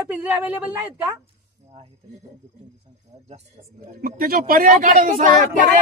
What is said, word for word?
पिंजरे अवेलेबल नाहीत का? मग त्याच्यावर पर्याय काढा ना साहेब.